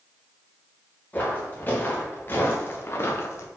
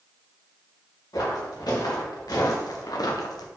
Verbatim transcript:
(no speech)